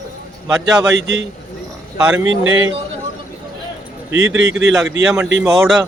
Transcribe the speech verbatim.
ਮਾਝਾ ਬਾਈ ਜੀ ਹਰ ਮਹੀਨੇ ਵੀਹ ਤਰੀਕ ਦੀ ਲੱਗਦੀ ਹੈ ਮੰਡੀ ਮੌੜ।